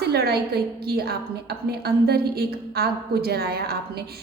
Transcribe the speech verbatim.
लड़ाई की आपने, अपने अंदर ही एक आग को जलाया आपने